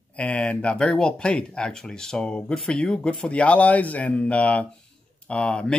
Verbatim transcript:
and uh, very well played, actually. So good for you, good for the Allies, and uh, uh, make